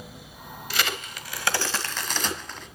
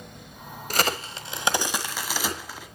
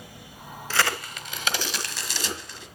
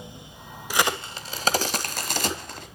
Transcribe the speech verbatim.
(no speech)